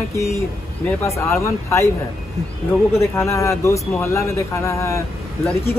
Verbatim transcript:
कि मेरे पास are one five है, लोगों को दिखाना है, दोस्त मोहल्ला में दिखाना है, लड़की को